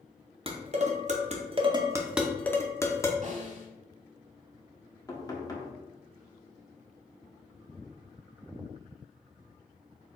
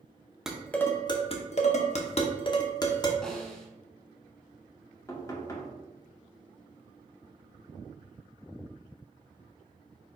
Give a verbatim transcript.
(no speech)